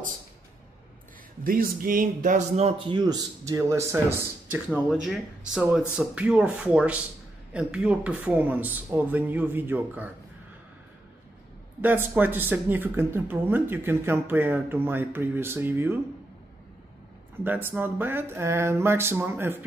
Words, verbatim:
This game does not use D L S S technology, so it's a pure force and pure performance of the new video card. That's quite a significant improvement. You can compare to my previous review. That's not bad, and maximum F P S